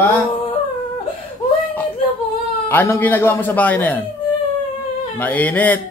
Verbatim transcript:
Ha? Mainit na po. Anong ginagawa mo sa bahay na yan? Mainit.